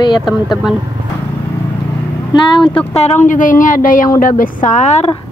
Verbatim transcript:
Ya teman-teman. Nah, untuk terong juga ini ada yang udah besar.